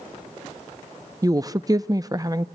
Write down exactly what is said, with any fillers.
You will forgive me for having